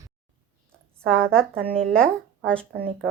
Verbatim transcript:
சாதா தண்ணியில் வாஷ் பண்ணிக்கோ.